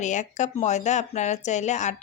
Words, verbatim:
এক কাপ ময়দা, আপনারা চাইলে আটা